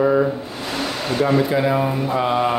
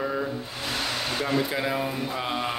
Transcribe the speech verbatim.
Gagamit ka ng uh,